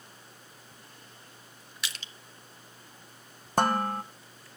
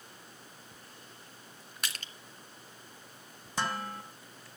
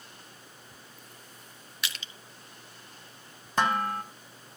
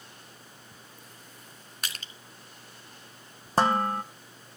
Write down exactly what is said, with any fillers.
(no speech)